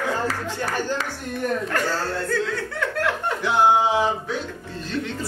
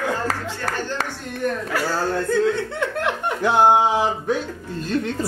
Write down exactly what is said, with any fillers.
شي حاجه ماشي هي يا ربي جيب لي